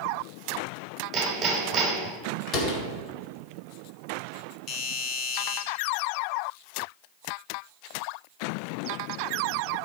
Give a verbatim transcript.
(no speech)